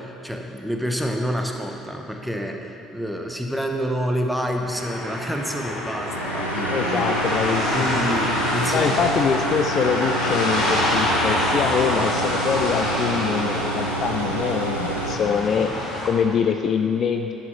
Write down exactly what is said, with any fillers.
cioè le persone non ascoltano perché eh, si prendono le vibes della canzone e basta. Esatto, bravissimo. Infatti io spesso lo dico in intervista, sia Roma che sono fuori dal film in realtà non è una canzone, come dire, che inventa